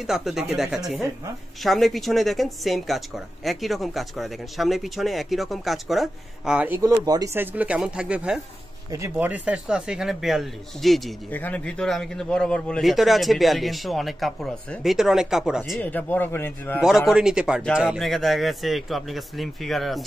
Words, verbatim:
আপনাদেরকে দেখাচ্ছি। হ্যাঁ, সামনে পিছনে দেখেন সেম কাজ করা, একই রকম কাজ করা, দেখেন সামনে পিছনে একই রকম কাজ করা। আর এগুলোর বডি সাইজ গুলো কেমন থাকবে ভাইয়া? এটি বডি সাইজ তো আছে এখানে বিয়াল্লিশ। জি জি জি, এখানে ভিতরে আমি কিন্তু বরাবর বলে যাচ্ছি ভিতরে আছে বিয়াল্লিশ, কিন্তু অনেক কাপড় আছে ভিতরে, অনেক কাপড় আছে। জি, এটা বড় করে নিতে পারবে, বড় করে নিতে পারবে চাইলে। আপনাকে দেখা গেছে একটু আপনাকে স্লিম ফিগার আছে